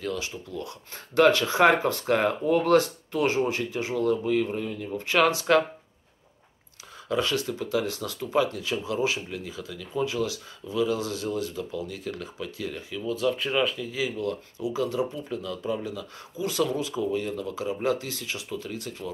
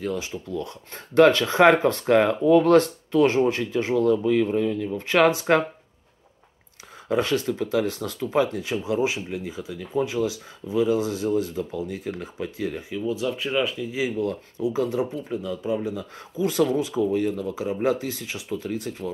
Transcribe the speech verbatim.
дело, что плохо. Дальше Харьковская область, тоже очень тяжелые бои в районе Вовчанска. Рашисты пытались наступать, ничем хорошим для них это не кончилось, выразилось в дополнительных потерях. И вот за вчерашний день было у Кондрапуплина отправлено курсом русского военного корабля тысяча сто тридцать вооруженных.